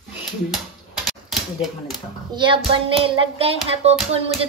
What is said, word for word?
देख मैंने ये अब बनने लग गए हैं पॉपकॉर्न। मुझे